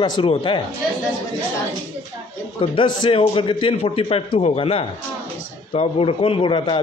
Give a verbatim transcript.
शुरू होता है तो दस से होकर के टेन फोर्टी फाइव टू होगा ना। तो अब बोल कौन बोल रहा था?